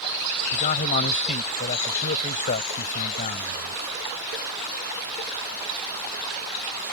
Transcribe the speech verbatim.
He got him on his feet so that the two or three steps he came down.